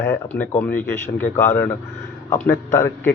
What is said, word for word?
है अपने कम्युनिकेशन के कारण, अपने तर्क के